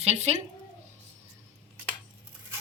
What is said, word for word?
فلفل